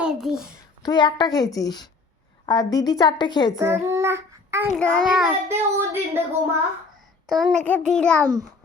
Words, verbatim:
তুই একটা খেয়েছিস আর দিদি চারটে খেয়েছে। দিলাম।